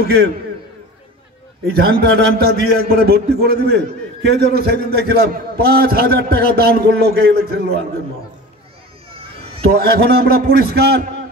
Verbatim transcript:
এই ঝান্টা ডান্টা দিয়ে একবারে ভর্তি করে দিবে। কে যেন সেদিন দেখছিলাম পাঁচ হাজার টাকা দান করলো ওকে ইলেকশন লড়ার জন্য। তো এখন আমরা পরিষ্কার